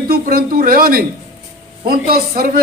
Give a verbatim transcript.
परंतु रहा नहीं। हुण तो सर्वे